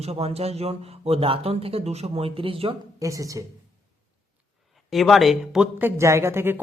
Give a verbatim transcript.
তিনশো পঞ্চাশ জন ও দাঁতন থেকে দুশো পঁয়ত্রিশ জন এসেছে। এবারে প্রত্যেক জায়গা থেকে